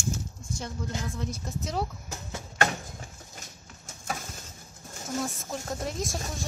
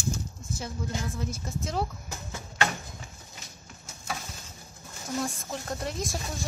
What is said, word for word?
Сейчас будем разводить костерок. У нас сколько дровишек уже.